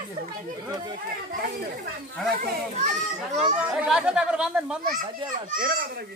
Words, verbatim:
বান্ধেন বান্ধেন